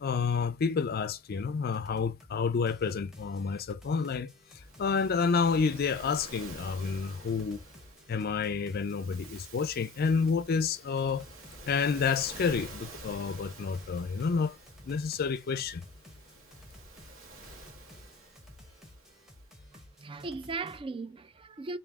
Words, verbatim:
uh, people asked, you know, uh, how how do I present uh, myself online, and uh, now you, they're asking, um, who am I when nobody is watching, and what is, uh, and that's scary, but, uh, but not, uh, you know, not necessary question. Exactly. You